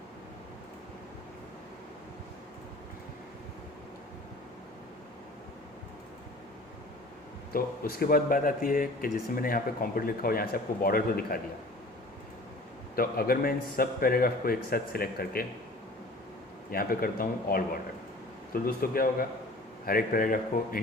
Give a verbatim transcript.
तो उसके बाद बात आती है कि जैसे मैंने यहाँ पे कंप्लीट लिखा हो, यहाँ से आपको बॉर्डर तो दिखा दिया। तो अगर मैं इन सब पैराग्राफ को एक साथ सिलेक्ट करके यहाँ पे करता हूँ ऑल बॉर्डर, तो दोस्तों क्या होगा, हर एक पैराग्राफ को